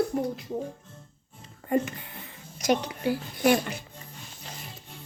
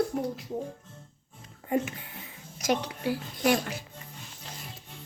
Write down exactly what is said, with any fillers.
Bu uçuyor. Ben çekme. Ne var?